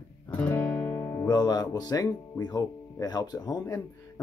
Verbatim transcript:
Uh, we'll uh, we'll sing. We hope it helps at home, and